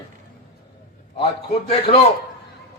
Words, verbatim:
आज खुद देख लो,